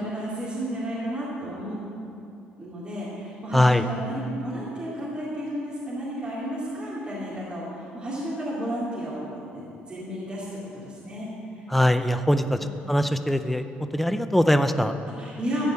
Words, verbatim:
れが発生するんじゃないかなと思うので、もう初はい。めから何ボランティア考えているんですか、何かありますかみたいな言い方を、もう初めからボランティアをこうやって前面に出すということですね。はい。いや、本日はちょっとお話をしていただいて、本当にありがとうございました。あ、いや、